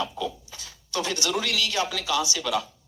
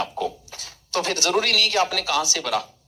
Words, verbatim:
आपको, तो फिर जरूरी नहीं कि आपने कहां से भरा,